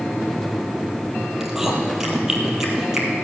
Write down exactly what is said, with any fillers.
(no speech)